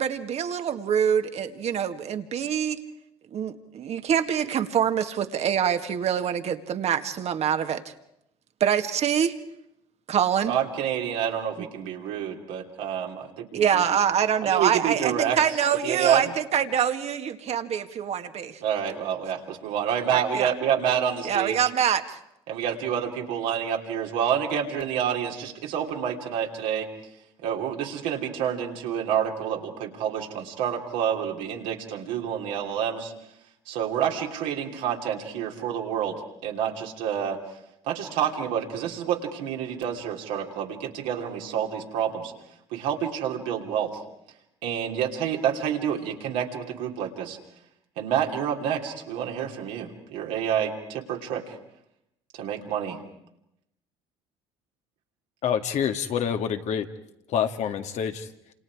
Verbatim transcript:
but he'd be a little rude, you know, and be, you can't be a conformist with the A I if you really want to get the maximum out of it. But I see, Colin. I'm Canadian. I don't know if we can be rude, but um, I think. Yeah, I, I don't know. I, I, I think I know you. Yeah. I think I know you. You can be if you want to be. All right. Well, yeah. Let's move on. All right, Matt. We got we got Matt on the stage. Yeah, we got Matt. And we got a few other people lining up here as well. And again, if you're in the audience, just it's open mic tonight today. Uh, this is going to be turned into an article that will be published on Startup Club. It'll be indexed on Google and the L L Ms. So we're actually creating content here for the world, and not just uh, not just talking about it, because this is what the community does here at Startup Club. We get together and we solve these problems. We help each other build wealth, and that's how you, that's how you do it. You connect with a group like this. And Matt, you're up next. We want to hear from you. Your A I tip or trick to make money. Oh, cheers! What a what a great platform and stage.